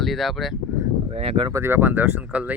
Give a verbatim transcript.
લીધા આપણે હવે અહીંયા ગણપતિ બાપાના દર્શન કરી લઈએ।